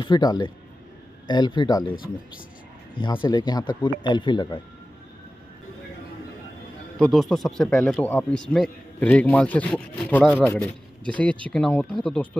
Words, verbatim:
एल्फी डाले, एल्फी डाले इसमें, यहाँ से लेके यहाँ तक पूरी एल्फी लगाए। तो दोस्तों सबसे पहले तो आप इसमें रेगमाल से इसको थोड़ा रगड़े, जैसे ये चिकना होता है तो दोस्तों